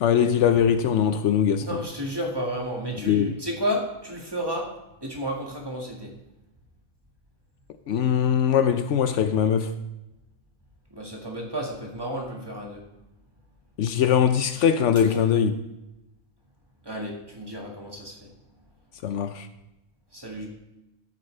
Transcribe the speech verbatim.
Allez, dis la vérité, on est entre nous, Gaston. Non, je te jure, pas vraiment. Mais tu, tu sais quoi? Tu le feras et tu me raconteras comment c'était. Hmm, ouais, mais du coup, moi, je serais avec ma meuf. Bah, ça t'embête pas, ça peut être marrant de le faire à deux. J'irai en discret, clin d'œil, clin d'œil. Allez, tu me diras comment ça se fait. Ça marche. Salut.